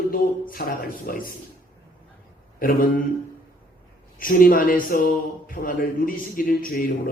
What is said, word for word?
도 살아갈 수가 있습니다. 여러분, 주님 안에서 평안을 누리시기를 주의 이름으로